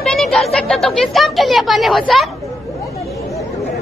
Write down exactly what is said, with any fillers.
पे नहीं कर सकते तो किस काम के लिए बने हो सर?